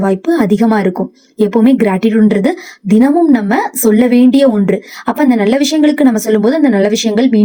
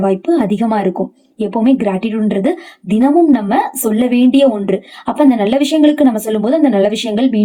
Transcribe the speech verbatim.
வாய்ப்பு அதிகமா இருக்கும். எப்பவுமே கிராட்டிடியூட்ன்றது தினமும் நம்ம சொல்ல வேண்டிய ஒன்று. அப்ப அந்த நல்ல விஷயங்களுக்கு நம்ம சொல்லும் போது அந்த நல்ல விஷயங்கள்